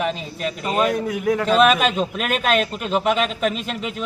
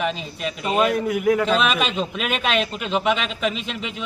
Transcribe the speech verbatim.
आणि ह्याच्याकडे तेव्हा काय झोपलेले काय कुठे झोपा काय कमिशन बेच